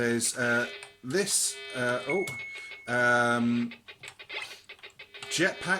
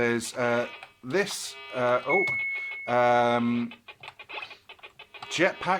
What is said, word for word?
There's uh, this, uh, oh, um, jetpack